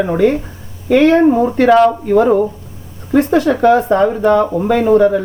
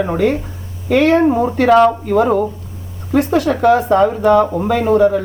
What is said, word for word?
ನೋಡಿ, A N Murthy Rao ಇವರು ಕ್ರಿಸ್ತ ಶಕ ಸಾವಿರದ ಒಂಬೈನೂರರಲ್ಲಿ